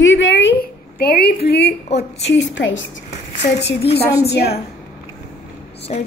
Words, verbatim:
blueberry, berry blue, or toothpaste. So to these That's ones here. So